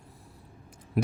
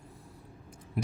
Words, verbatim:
(no speech)